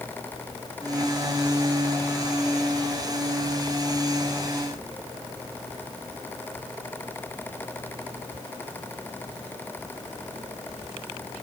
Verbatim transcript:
(no speech)